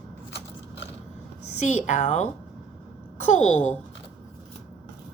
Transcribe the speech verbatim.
C L, coal.